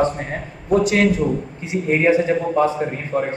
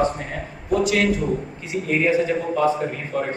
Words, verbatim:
में है वो चेंज हो किसी एरिया से जब वो पास कर रही है, फॉर